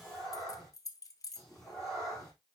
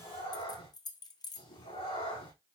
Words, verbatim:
(no speech)